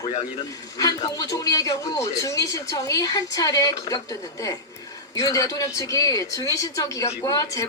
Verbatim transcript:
한 국무총리의 경우 증인 신청이 한 차례 기각됐는데 윤 대통령 측이 증인 신청 기각과 재